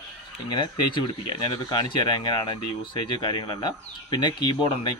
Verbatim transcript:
ഇങ്ങനെ തേച്ച് പിടിപ്പിക്കുക. ഞാനിത് കാണിച്ചു തരാം എങ്ങനെയാണ് എൻ്റെ യൂസേജ് കാര്യങ്ങളെല്ലാം. പിന്നെ കീബോർഡ് ഉണ്ടെങ്കിൽ